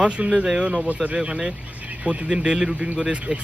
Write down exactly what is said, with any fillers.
আমার শুনতে যাইও নবচারে ওখানে প্রতিদিন ডেইলি রুটিন করে